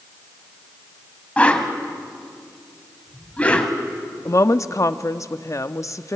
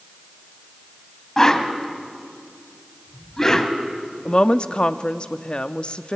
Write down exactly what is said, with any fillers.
A moment's conference with him was sufficient.